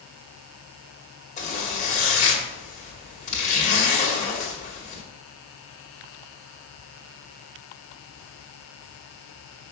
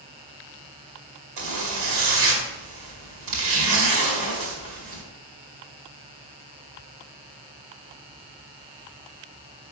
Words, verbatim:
(no speech)